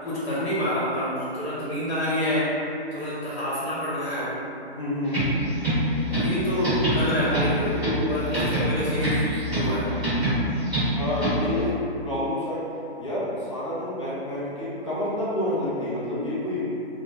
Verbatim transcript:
कुछ कर नहीं पा रहा हूँ और तुरंत नींद आ रही है, तुरंत हरासना पड़ रहा है। हुँ, हुँ। और ये तो लग रहा है मुझे ओवरथिंक की वज़ह से ही हुआ है। हाँ, ये ना प्रॉब्लम स्टार्ट यार सारा दिन बैठ-बैठ के कमर दर्द होने लग गई मतलब ये कोई